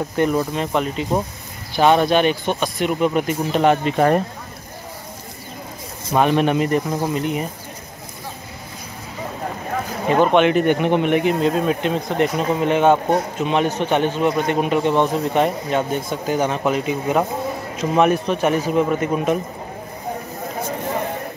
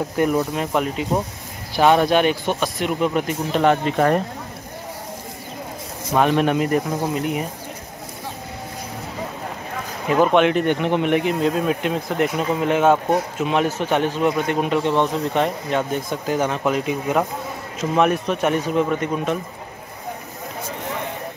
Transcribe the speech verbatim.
सकते हैं लोट में क्वालिटी को। चार हज़ार एक सौ अस्सी रुपये प्रति कुंटल आज बिका है। माल में नमी देखने को मिली है। एक और क्वालिटी देखने को मिलेगी, ये भी मिट्टी मिक्स देखने को मिलेगा आपको। चुम्बालीस सौ चालीस रुपये प्रति कुंटल के भाव से बिका है। ये आप देख सकते हैं दाना क्वालिटी वगैरह, चुम्बालीस सौ चालीस रुपये प्रति कुंटल।